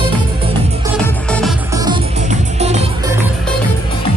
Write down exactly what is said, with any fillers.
(no speech)